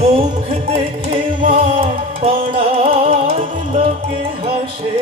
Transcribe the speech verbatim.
মুখ দেখে মা পাড়ার লোকে হাসে।